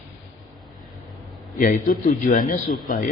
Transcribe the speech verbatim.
Yaitu tujuannya supaya